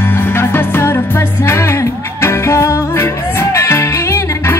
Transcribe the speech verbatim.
I'm not the sort of person who falls in and